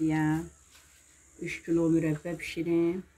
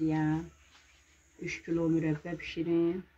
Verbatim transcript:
üç kilo mürebbə bişirin.